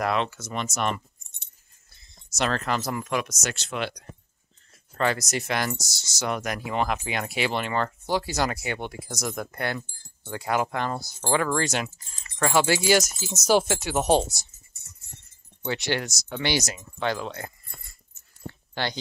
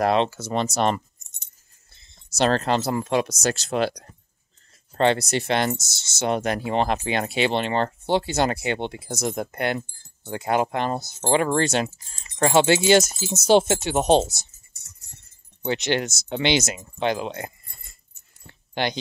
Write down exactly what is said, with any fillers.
out, because once um summer comes, I'm gonna put up a six foot privacy fence, so then he won't have to be on a cable anymore. Floki's on a cable because of the pin of the cattle panels. For whatever reason, for how big he is, he can still fit through the holes, which is amazing, by the way. That he